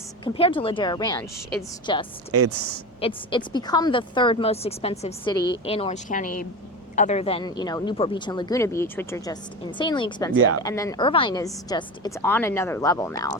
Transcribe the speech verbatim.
Compared to Ladera Ranch, it's just... It's... It's it's become the third most expensive city in Orange County, other than, you know, Newport Beach and Laguna Beach, which are just insanely expensive. Yeah. And then Irvine is just, it's on another level now.